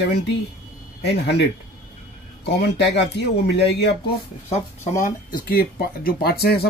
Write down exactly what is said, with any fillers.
Seventy and hundred common tag आती है वो मिल जाएगी आपको। सब सामान इसके जो पार्ट्स हैं सब